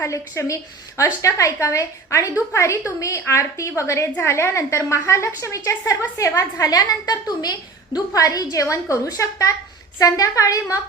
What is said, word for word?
महालक्ष्मी अष्टक ऐकावे आणि दुपारी तुम्ही आरती वगैरे झाल्यानंतर महालक्ष्मीच्या सर्व सेवा झाल्यानंतर तुम्ही दुपारी जेवण करू शकतात। संध्याकाळी मग